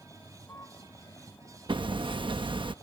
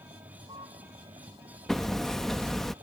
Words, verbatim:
(no speech)